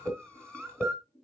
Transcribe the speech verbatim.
(no speech)